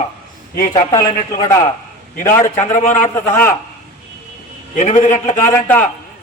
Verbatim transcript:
ఈ చట్టాలన్నింటిలో కూడా ఈనాడు చంద్రబాబు నాయుడుతో సహా ఎనిమిది గంటలు కాదంట,